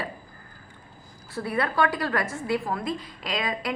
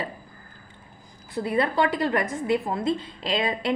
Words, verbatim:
So these are cortical branches, they form the uh,